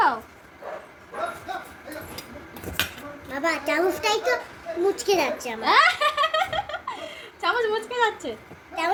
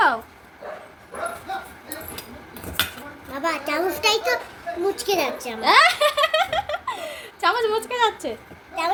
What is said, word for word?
বাবা চামচটাই তো মুচকে যাচ্ছে আমার। চামচ মুচকে যাচ্ছে।